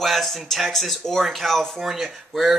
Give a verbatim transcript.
West in Texas or in California where